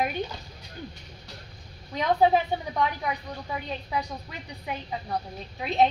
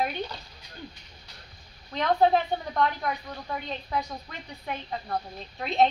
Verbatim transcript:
thirty. We also got some of the Bodyguards little thirty-eight specials with the same, uh, not thirty-eight, three eight.